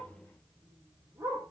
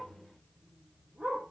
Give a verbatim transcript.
Woo!